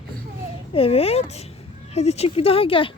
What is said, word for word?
Evet. Hadi çık bir daha gel.